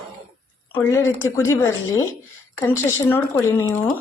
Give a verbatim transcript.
ಒಳ್ಳೆ ರೀತಿ ಕುದಿ ಬರಲಿ. ಕನ್ಸಿಸ್ಟೆನ್ಸಿ ನೋಡ್ಕೊಳ್ಳಿ ನೀವು.